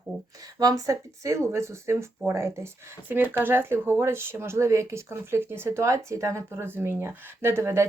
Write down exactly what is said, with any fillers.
Вам все під силу, ви з усім впораєтесь. Сімірка жезлів говорить, що можливі якісь конфліктні ситуації та непорозуміння, де доведеться